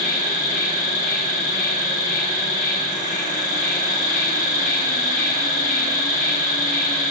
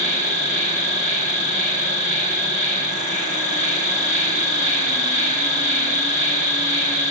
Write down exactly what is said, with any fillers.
(no speech)